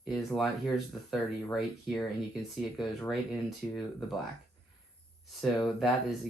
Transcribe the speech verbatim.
is line, here's the thirty right here, and you can see it goes right into the black. So that is